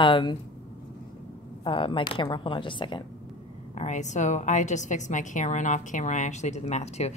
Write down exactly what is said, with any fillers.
Um, uh, my camera, hold on just a second. All right, so I just fixed my camera, and off camera I actually did the math too.